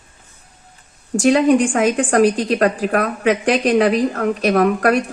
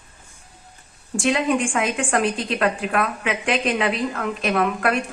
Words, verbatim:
जिला हिंदी साहित्य समिति की पत्रिका प्रत्यय के नवीन अंक एवं कवित्र